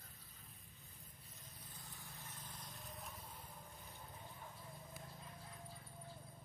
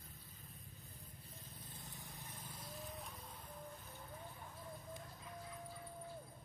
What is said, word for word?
(no speech)